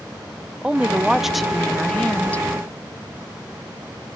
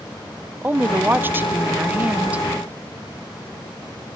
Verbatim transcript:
Only the watch-chain in her hand.